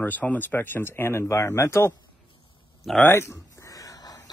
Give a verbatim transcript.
home inspections and environmental. All right.